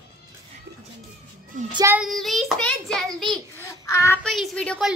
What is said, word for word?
जल्दी से जल्दी आप इस वीडियो को